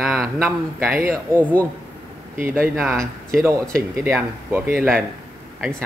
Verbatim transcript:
là năm cái ô vuông. Thì đây là chế độ chỉnh cái đèn của cái nền ánh sáng